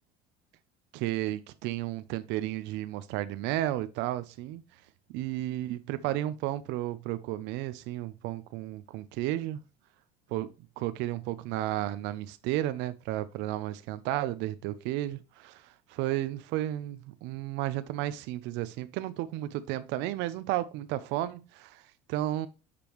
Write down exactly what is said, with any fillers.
que, que tem um temperinho de mostarda e mel e tal, assim. E preparei um pão para eu, pra eu comer, assim, um pão com, com queijo. Pô, coloquei ele um pouco na, na misteira, né, para para dar uma esquentada, derreter o queijo. Foi, foi uma janta mais simples, assim, porque eu não tô com muito tempo também, mas não tava com muita fome. Então,